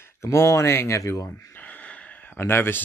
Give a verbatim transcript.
Good morning, everyone. I know this